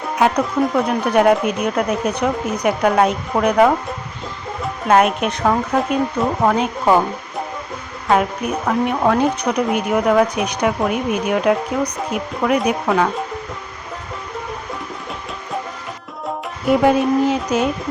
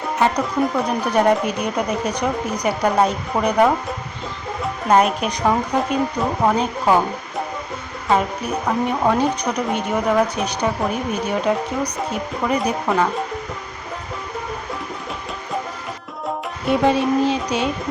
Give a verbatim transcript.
এতক্ষণ পর্যন্ত যারা ভিডিওটা দেখেছো প্লিজ একটা লাইক করে দাও। লাইকের সংখ্যা কিন্তু অনেক কম। আর প্লিজ আমি অনেক ছোট ভিডিও দেওয়ার চেষ্টা করি, ভিডিওটা কেউ স্কিপ করে দেখো না। এবার এমনিতে